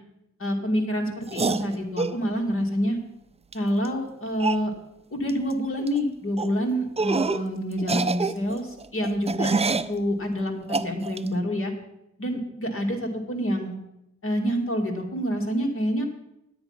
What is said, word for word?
eee, pemikiran seperti itu saat itu. Aku malah ngerasanya kalau, eee, udah dua bulan nih, dua bulan, eee, ngejalanin sales yang juga itu adalah pekerjaanku yang baru ya, dan gak ada satupun yang, eee, nyantol gitu. Aku ngerasanya kayaknya